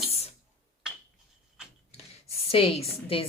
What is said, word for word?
seis,